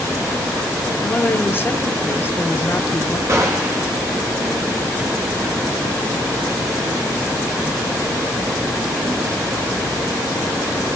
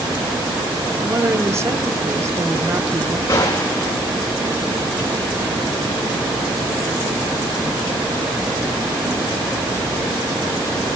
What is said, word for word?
Well, in the second place, when the Nazis left,